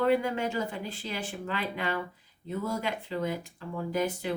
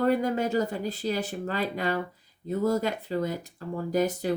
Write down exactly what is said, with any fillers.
You're in the middle of initiation right now. You will get through it, and one day soon